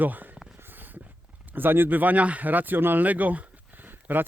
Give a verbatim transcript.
do zaniedbywania racjonalnego, racjonalnego